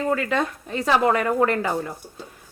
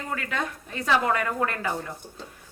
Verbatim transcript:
കൂടിയിട്ട് ഈ സബോളയുടെ കൂടെ ഉണ്ടാവുമല്ലോ,